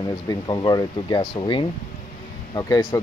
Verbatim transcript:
and it's been converted to gasoline. Okay, so